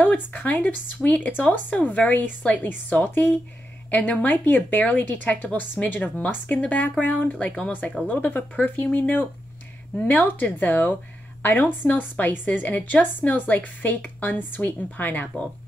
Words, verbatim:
Though it's kind of sweet, it's also very slightly salty, and there might be a barely detectable smidgen of musk in the background, like almost like a little bit of a perfumey note. Melted though, I don't smell spices, and it just smells like fake unsweetened pineapple.